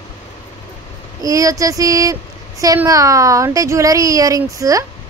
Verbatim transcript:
ఇది వచ్చేసి సేమ్ అంటే జ్యువెలరీ ఇయర్ రింగ్స్